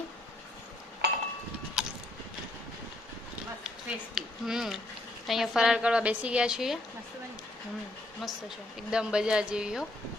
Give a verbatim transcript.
હમ અહીંયા ફરાર કરવા બેસી ગયા છીએ. હમ મસ્ત છે એકદમ બજાર જેવી હો.